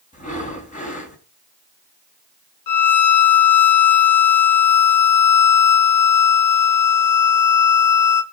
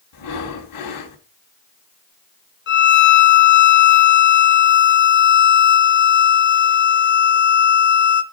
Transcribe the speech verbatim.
(no speech)